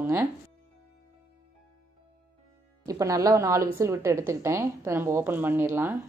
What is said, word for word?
இப்போ நல்லா நாலு விசில் விட்டு எடுத்துக்கிட்டேன். இப்போ நம்ம ஓப்பன் பண்ணிடலாம்.